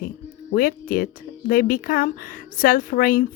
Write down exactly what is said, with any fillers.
With it, they become self-reinforcing.